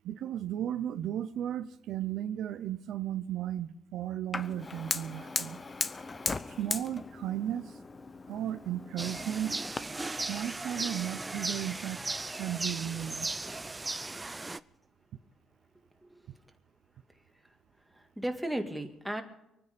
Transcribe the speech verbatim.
Because those, those words can linger in someone's mind far longer than time. Small kindness or encouragement might have a much bigger impact than we realize. Definitely. And